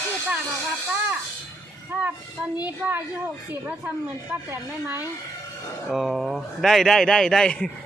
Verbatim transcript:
ที่ป้าบอกว่าป้าถ้าตอนนี้ป้าอายุหกสิบแล้วทำเหมือนป้าแตนได้ไหมอ๋อได้ได้ได้ได้